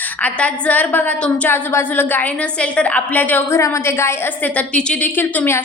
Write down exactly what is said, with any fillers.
आता जर बघा तुमच्या आजूबाजूला गाय नसेल तर आपल्या देवघरामध्ये गाय असते तर तिची देखील तुम्ही